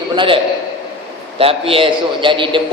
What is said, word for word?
pun ada. Tapi esok jadi debu